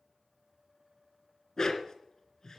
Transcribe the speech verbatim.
(no speech)